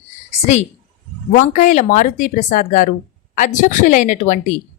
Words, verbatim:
శ్రీ వంకాయల మారుతి ప్రసాద్ గారు అధ్యక్షులైనటువంటి